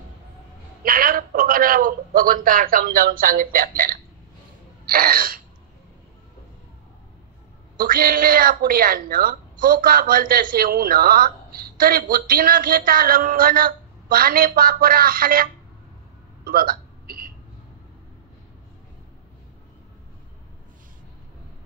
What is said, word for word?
नाना प्रकारे भगवंता समजावून सांगितले आपल्याला. भुकेले पुढे अन्न हो का भलतसे ऊन तरी बुद्धी न घेता लंघन भाने पापरा हाल्या. बघा